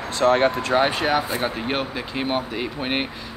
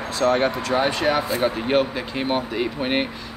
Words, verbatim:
So I got the drive shaft, I got the yoke that came off the eight point eight.